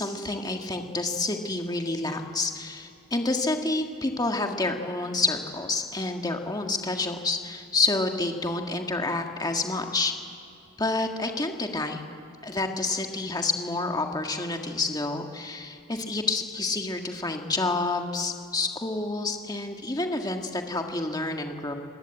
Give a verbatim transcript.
something I think the city really lacks. In the city, people have their own circles and their own schedules, so they don't interact as much. But I can't deny that the city has more opportunities though. It's eas- easier to find jobs, schools, and even events that help you learn and grow.